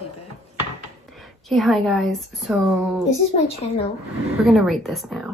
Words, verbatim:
Okay, hi guys. So this is my channel. We're gonna rate this now.